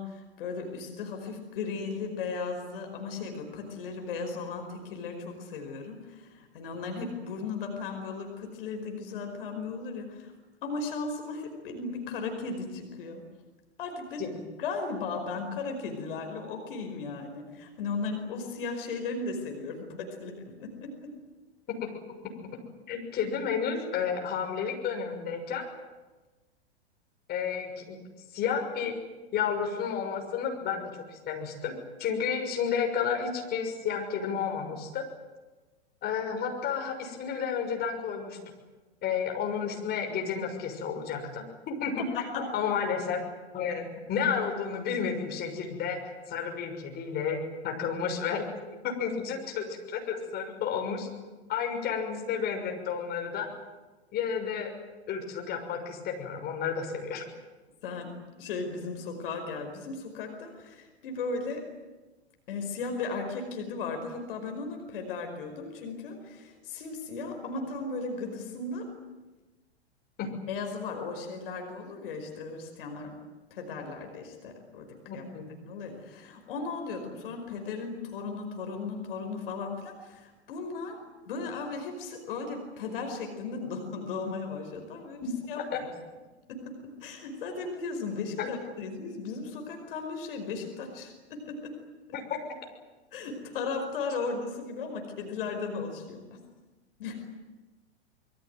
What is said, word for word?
Böyle üstü hafif grili, beyazlı ama şey böyle patileri beyaz olan tekirleri çok seviyorum. Hani onların hep burnu da pembe olur, patileri de güzel pembe olur ya. Ama şansıma hep benim bir kara kedi çıkıyor. Artık dedim galiba ben kara kedilerle okeyim yani. Hani onların o siyah şeylerini de seviyorum, patilerini. Kedim henüz e, hamilelik dönemindeyken e, siyah bir yavrusunun olmasını ben de çok istemiştim. Çünkü şimdiye kadar hiçbir siyah kedim olmamıştı. E, hatta ismini bile önceden koymuştum. E, onun ismi Gecenin Öfkesi olacaktı. Ama maalesef e, ne olduğunu bilmediğim şekilde sarı bir kediyle takılmış ve bütün çocukları sarı olmuş. Aynı kendisine benzetti onları da. Yine de ırkçılık yapmak istemiyorum. Onları da seviyorum. Sen şey bizim sokağa gel. Bizim sokakta bir böyle e, siyah bir erkek kedi vardı. Hatta ben ona peder diyordum. Çünkü simsiyah ama tam böyle gıdısında beyazı var. O şeylerde olur ya işte Hristiyanlar pederlerde işte öyle kıyafetlerin oluyor. Ona o diyordum. Sonra pederin torunu, torununun torunu falan filan. Bunlar böyle abi hepsi öyle peder şeklinde doğmaya başladılar. Böyle bir siyah. Zaten biliyorsun Beşiktaş'tayız biz. Bizim sokak tam bir şey Beşiktaş. Taraftar ordusu gibi ama kedilerden oluşuyor.